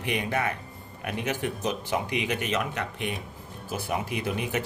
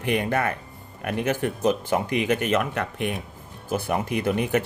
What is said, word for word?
เพลงได้อันนี้ก็คือกดสองทีก็จะย้อนกลับเพลงกดสองทีตัวนี้ก็